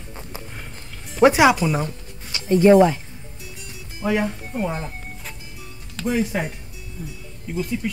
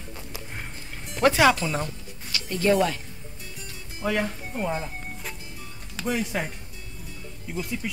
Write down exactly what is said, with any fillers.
What happened now? I get why. Oh yeah, no wahala. Go inside. You go see